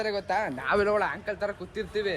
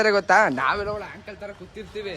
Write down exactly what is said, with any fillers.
ಗೊತ್ತಾ, ನಾವಿರೋ ಅಂಕಲ್ ತರ ಕೂತಿರ್ತೀವಿ.